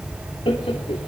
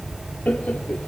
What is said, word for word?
(no speech)